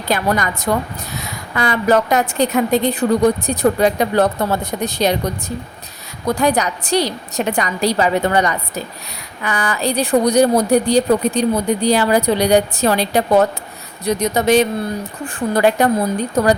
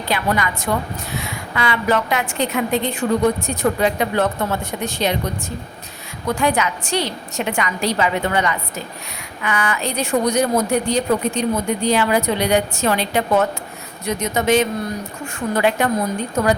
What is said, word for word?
কেমন আছো? ব্লগটা আজকে এখান থেকেই শুরু করছি, ছোট একটা ব্লগ তোমাদের সাথে শেয়ার করছি। কোথায় যাচ্ছি সেটা জানতেই পারবে তোমরা লাস্টে। এই যে সবুজের মধ্যে দিয়ে, প্রকৃতির মধ্যে দিয়ে আমরা চলে যাচ্ছি অনেকটা পথ, যদিও তবে খুব সুন্দর একটা মন্দির। তোমরা